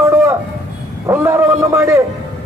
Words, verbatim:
ಮಾಡುವ ಹುನ್ನಾರವನ್ನು ಮಾಡಿ